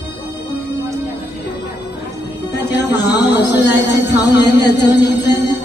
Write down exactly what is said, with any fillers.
大家好，我是来自桃园的周妮珍。